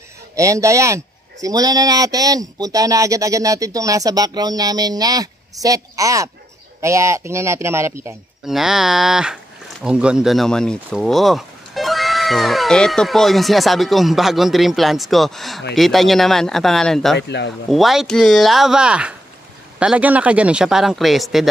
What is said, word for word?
And ayan, simulan na natin. Punta na agad-agad natin itong nasa background namin na setup. Kaya tingnan natin na malapitan. Na, ang ganda naman ito. So, ito po yung sinasabi kong bagong dream plants ko. White Kita lava. Nyo naman, ang pangalan to? White lava. White lava. Talagang nakaganon siya, parang crested.